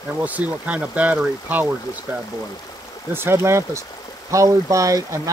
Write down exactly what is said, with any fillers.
and we'll see what kind of battery powers this bad boy. This headlamp is powered by a